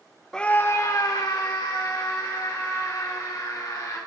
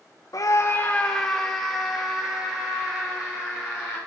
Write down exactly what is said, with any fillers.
(no speech)